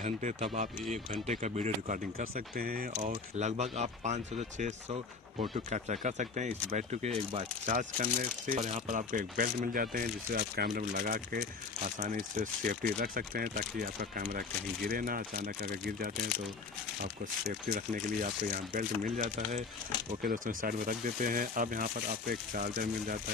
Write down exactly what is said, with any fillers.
घंटे तब आप एक घंटे का वीडियो रिकॉर्डिंग कर सकते हैं और लगभग आप पाँच सौ से छः सौ फोटो कैप्चर कर सकते हैं इस बैटरी के एक बार चार्ज करने से। और यहाँ पर आपको एक बेल्ट मिल जाते हैं जिसे आप कैमरे में लगा के आसानी से सेफ्टी रख सकते हैं ताकि आपका कैमरा कहीं गिरे ना। अचानक अगर गिर जाते हैं तो आपको सेफ्टी रखने के लिए आपको यहाँ बेल्ट मिल जाता है। ओके दोस्तों, साइड में रख देते हैं। अब यहाँ पर आपको एक चार्जर मिल जाता है।